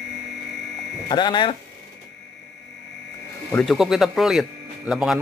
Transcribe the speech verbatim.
Ada kan air? Udah cukup kita pelit. Lempengan